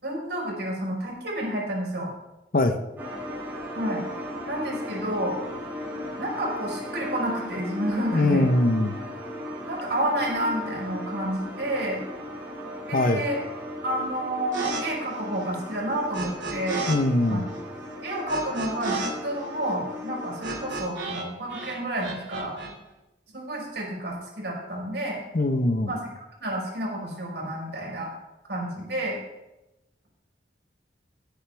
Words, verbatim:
運動部っていうか、その卓球部に入ったんですよ。はい。はい。なんですけど、なんかこうしっくりこなくて、自分のう中で。ん。なんか合わないなみたいなのを感じて、はい。で、あのー絵描く方が好きだなと思って、うあん。の絵を描くのがずっともう、なんかそれこそもう保育園ぐらいの時から、すごいちっちゃい時から好きだったんで、うん。まあせっかくなら好きなことしようかなみたいな感じで、